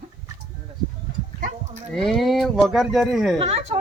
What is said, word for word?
એ વગર જરી હે.